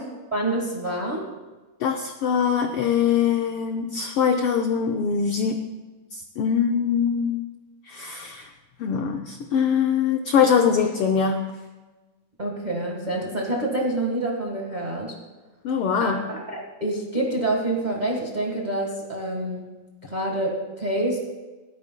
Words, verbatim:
wann das war? Das war in zweitausendsiebzehn. Äh, zweitausendsiebzehn, ja. Okay, sehr interessant. Ich habe tatsächlich noch nie davon gehört. Oh, wow. Ich gebe dir da auf jeden Fall recht. Ich denke, dass ähm, gerade Pace